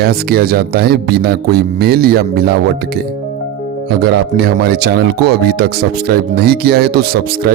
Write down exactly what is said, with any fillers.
प्रयास किया जाता है बिना कोई मेल या मिलावट के। अगर आपने हमारे चैनल को अभी तक सब्सक्राइब नहीं किया है तो सब्सक्राइब